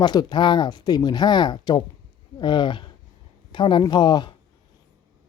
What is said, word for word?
มาสุดทางอ่ะ สี่หมื่นห้าพัน จบเออเท่านั้นพอ